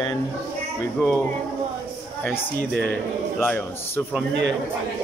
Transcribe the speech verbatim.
and we go and see the lions. So from here